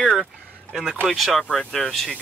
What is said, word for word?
here in the Quake shop right there. She